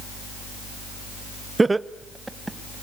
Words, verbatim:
(no speech)